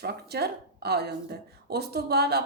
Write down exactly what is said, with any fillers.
Structure ਆ ਜਾਂਦਾ। ਉਸ ਤੋਂ ਬਾਅਦ